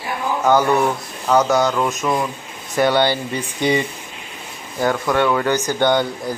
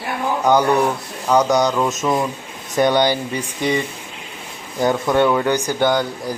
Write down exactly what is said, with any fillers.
আলু, আদা, রসুন, স্যালাইন, বিস্কিট, এরপরে ওই রয়েছে ডাল।